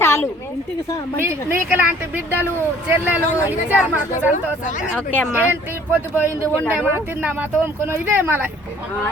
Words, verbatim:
చాలు. మీకు లాంటి బిడ్డలు చెల్లెలు ఇచ్చారు మాకు సంతోషం. ఏంటి పొద్దుపోయింది, ఉండేమా, తిన్నామా, తోముకున్నాం, ఇదే మా లైఫ్.